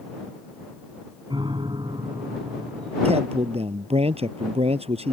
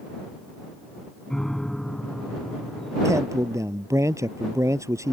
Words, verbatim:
Tad pulled down branch after branch, which he